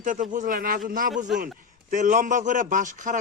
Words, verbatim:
এটা তো বুঝলেন না না বুঝুন তে লম্বা করে বাঁশ খাড়া